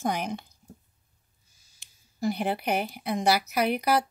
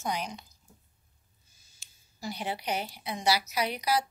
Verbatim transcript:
line. And hit OK. And that's how you got